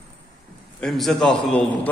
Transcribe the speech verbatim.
Evimizə daxil olduqda